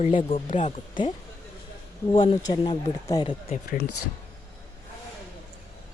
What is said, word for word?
ಒಳ್ಳೆ ಗೊಬ್ಬರ ಆಗುತ್ತೆ, ಹೂವನ್ನು ಚೆನ್ನಾಗಿ ಬಿಡ್ತಾ ಇರುತ್ತೆ ಫ್ರೆಂಡ್ಸ್.